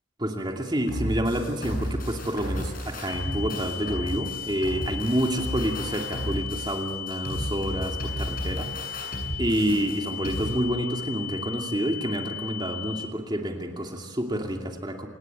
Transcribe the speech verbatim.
Pues mira que sí, sí me llama la atención porque pues por lo menos acá en Bogotá, donde yo vivo, eh, hay muchos pueblitos cerca, pueblitos a una, dos horas por carretera. Y, y son pueblitos muy bonitos que nunca he conocido y que me han recomendado mucho porque venden cosas súper ricas para comer.